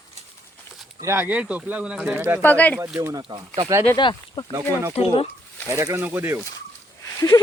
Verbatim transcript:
आगे टोपला पकड. टोपला देता नको नको ह्याच्याकडे नको देऊ.